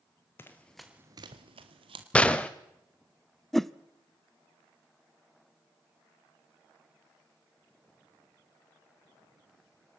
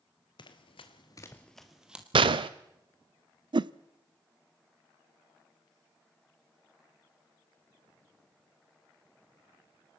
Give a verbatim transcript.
(no speech)